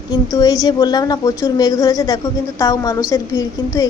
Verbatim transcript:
কিন্তু এই যে বললাম না প্রচুর মেঘ ধরেছে, দেখো কিন্তু তাও মানুষের ভিড় কিন্তু